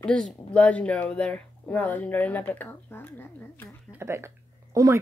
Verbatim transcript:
This is legendary over there. Not legendary, an epic. Epic. Oh my